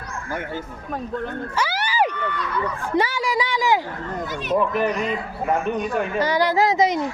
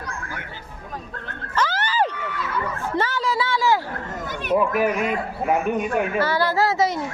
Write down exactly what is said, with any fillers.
Ay! Nale, nale! Okay, Rip. Nandun ito. Ah, nandun ito ini.